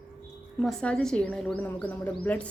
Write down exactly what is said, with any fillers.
massage ചെയ്യുന്നതിലൂടെ നമുക്ക് നമ്മുടെ ബ്ലഡ്